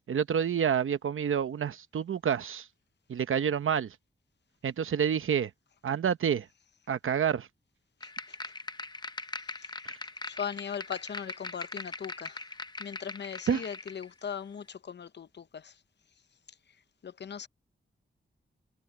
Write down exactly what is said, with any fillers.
El otro día había comido unas tutucas y le cayeron mal. Entonces le dije, ándate a cagar. Yo a Aníbal Pachano le compartí una tuca, mientras me decía que le gustaba mucho comer tutucas. Lo que no